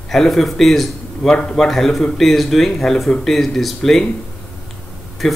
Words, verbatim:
Hello fifty is what what Hello fifty is doing. Hello fifty is displaying